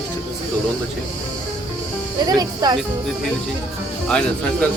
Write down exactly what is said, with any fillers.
Kıvronu da çek. Ne demek istersin? Aynen saçlar